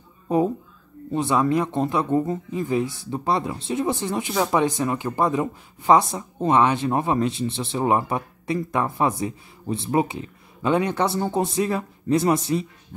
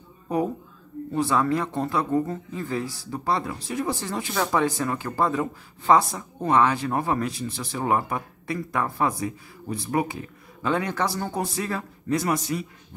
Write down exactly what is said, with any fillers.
ou usar a minha conta Google em vez do padrão. Se de vocês não estiver aparecendo aqui o padrão, faça o hard novamente no seu celular para tentar fazer o desbloqueio. Galerinha, caso não consiga, mesmo assim,